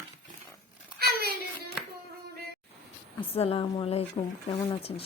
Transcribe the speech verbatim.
আসসালামু আলাইকুম, কেমন আছেন